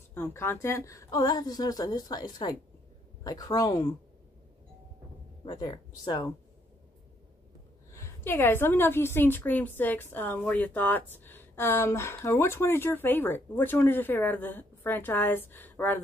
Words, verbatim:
um, content. Oh, I just noticed on this, it's like, like chrome right there. So, yeah, guys, let me know if you've seen Scream six. Um, what are your thoughts? Um, or which one is your favorite? Which one is your favorite out of the franchise or out of the